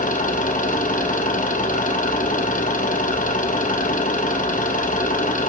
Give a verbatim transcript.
(no speech)